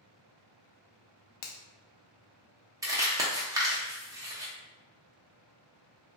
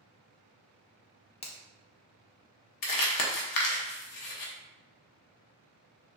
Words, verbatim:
(no speech)